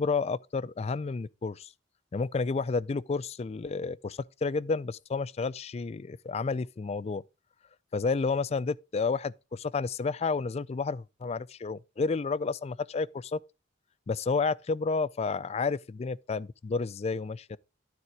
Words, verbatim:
الخبره اكتر اهم من الكورس. يعني ممكن اجيب واحد اديله كورس كورسات كتيره جدا بس هو ما اشتغلش عملي في الموضوع. فزي اللي هو مثلا اديت واحد كورسات عن السباحه ونزلته البحر فما عرفش يعوم، غير اللي الراجل اصلا ما خدش اي كورسات بس هو قاعد خبره فعارف الدنيا بتاع بتدار ازاي وماشيه